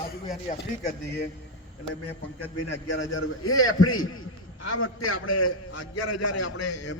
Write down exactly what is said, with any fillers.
આજુ એની એફડી કરી દઈએ એટલે મેં પંકજભાઈને અગિયાર હજાર રૂપિયા એ એફડી આ વખતે આપણે અગિયાર હજાર આપણે એમાં